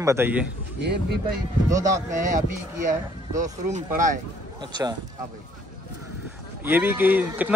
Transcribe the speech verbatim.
बताइए। ये भी भाई दो दांत में है, अभी किया है, दो शुरू में पड़ा है। अच्छा हाँ भाई। ये भी कि कितना